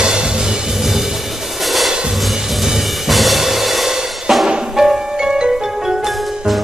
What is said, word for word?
(no speech)